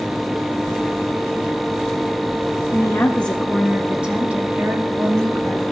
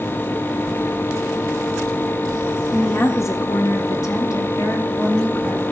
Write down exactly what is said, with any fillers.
Coming up is a corner of the tent of Eric Horney Clark.